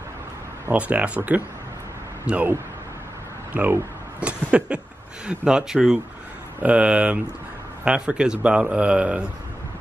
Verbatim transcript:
off to Africa. No. No. Not true. Um, Africa is about uh,